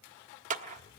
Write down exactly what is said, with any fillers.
(no speech)